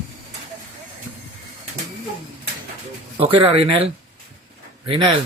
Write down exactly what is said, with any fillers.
Okay ra, Rinel? Rinel?